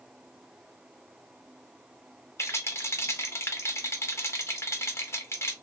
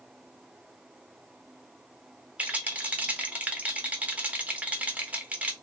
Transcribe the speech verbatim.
(no speech)